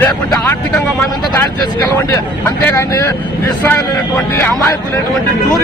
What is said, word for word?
లేకుంటే ఆర్థికంగా మనం ఇంత దాడి చేసి గెలవండి. అంతేగాని ఇస్రాయల్ అనేటువంటి అమాయకులైనటువంటి